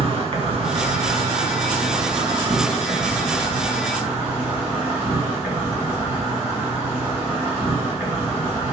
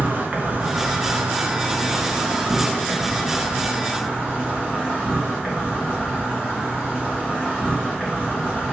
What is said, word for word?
(no speech)